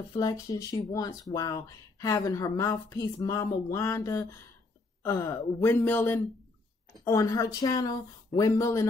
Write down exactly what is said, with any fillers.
deflection she wants while having her mouthpiece, Mama Wanda, uh, windmilling on her channel, windmilling